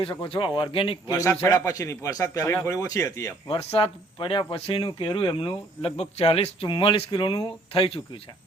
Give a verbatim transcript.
શકો છો ઓર્ગેનિક વરસાદ પડ્યા પછીની વરસાદ પહેલા થોડી ઓછી હતી એમ વરસાદ પડ્યા પછીનું કેરું એમનું લગભગ ચાલીસ ચુમ્માલીસ કિલોનું થઈ ચૂક્યું છે।